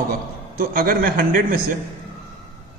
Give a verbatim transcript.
होगा। तो अगर मैं हंड्रेड में से